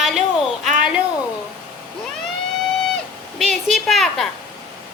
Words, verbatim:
আলো আলো বেশি পাকা